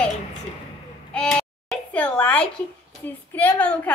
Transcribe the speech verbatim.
Gente, é, dê seu like, se inscreva no canal.